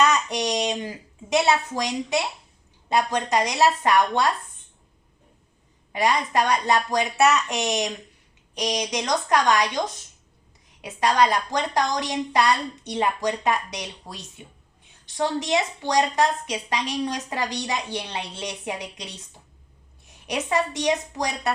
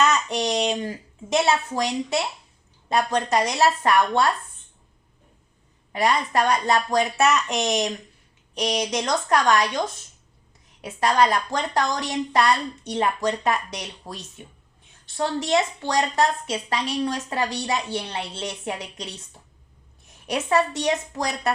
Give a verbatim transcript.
eh, de la fuente, la puerta de las aguas, ¿verdad? Estaba la puerta eh, eh, de los caballos, estaba la puerta oriental y la puerta del juicio. Son diez puertas que están en nuestra vida y en la iglesia de Cristo. Esas diez puertas